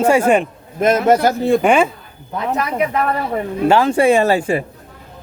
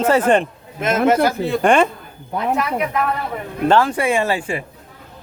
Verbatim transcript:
চাইছেন হ্যাঁ দাম চাই হেলাইছে